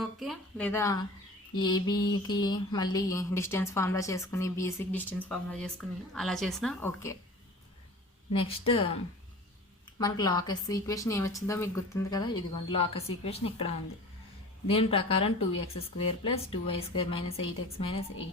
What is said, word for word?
Okay, లేదా ఏబీకి మళ్ళీ distance formula చేసుకుని బీసీకి డిస్టెన్స్ ఫార్ములా చేసుకుని అలా చేసినా ఓకే. నెక్స్ట్ మనకు లాకస్ ఈక్వేషన్ ఏమొచ్చిందో మీకు గుర్తుంది కదా, ఇదిగోండి లాకస్ ఈక్వేషన్ ఇక్కడ ఉంది. దీని ప్రకారం two X square plus two y square minus eight X minus eight